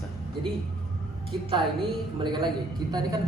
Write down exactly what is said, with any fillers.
Jadi kita ini kembalikan lagi, kita ini kan